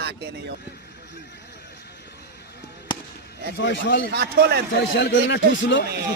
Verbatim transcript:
জয়সওয়াল জয়সওয়াল গরু না ঠুসলো